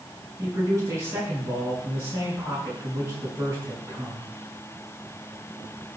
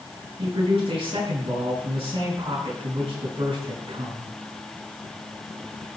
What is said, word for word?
He produced a second ball from the same pocket from which the first had come.